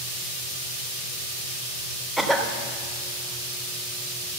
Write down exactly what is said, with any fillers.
(no speech)